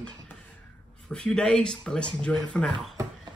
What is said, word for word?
for a few days, but let's enjoy it for now.